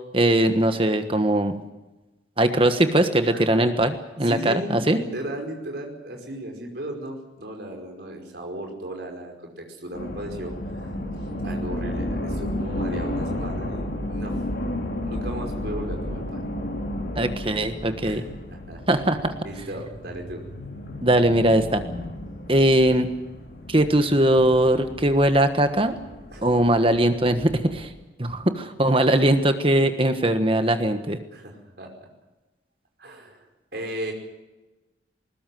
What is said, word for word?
eh, no sé, como hay Krusty, pues, que le tiran el pie en la cara, Sí, así. literal, literal, así, así, pero no, no, la verdad, no, el sabor, toda la, la contextura me pareció algo horrible. Estuve como mareado una semana y no, nunca más pude volver a comer pie. Ok, ok. Listo, dale tú. Dale, mira esta. Em, que tu sudor que huela a caca o mal aliento en o mal aliento que enferme a la gente. Eh,